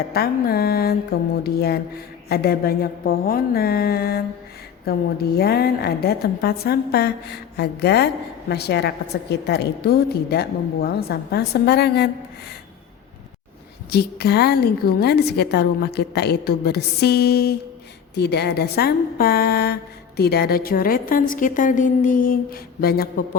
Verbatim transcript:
taman, kemudian ada banyak pohonan, kemudian ada tempat sampah agar masyarakat sekitar itu tidak membuang sampah sembarangan. Jika lingkungan di sekitar rumah kita itu bersih, tidak ada sampah, tidak ada coretan sekitar dinding, banyak pepohonan